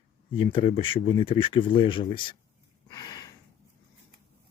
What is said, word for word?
Їм треба, щоб вони трішки влежались.